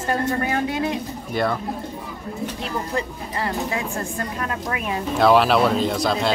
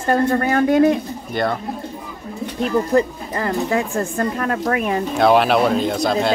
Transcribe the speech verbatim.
stones around in it. Yeah. People put, um, that's a, some kind of brand. Oh, I know what it is. I've had